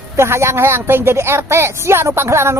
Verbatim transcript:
teu hayang-hayang teh jadi R T sia nu pangheulaan